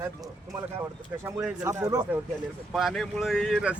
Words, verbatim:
तुम्हाला काय वाटतं कशामुळे पाण्यामुळे